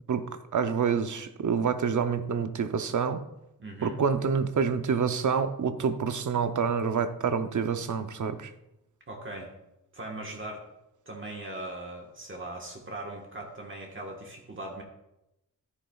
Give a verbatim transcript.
porque às vezes vai-te ajudar muito na motivação, porque Uhum. quando tu não tiveres motivação, o teu personal trainer vai-te dar a motivação, percebes? Ok. Vai-me ajudar também a, sei lá, a superar um bocado também aquela dificuldade